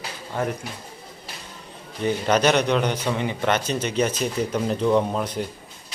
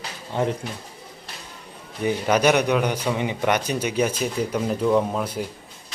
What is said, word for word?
આ રીતનું જે રાજા રજવાડા સમયની પ્રાચીન જગ્યા છે તે તમને જોવા મળશે.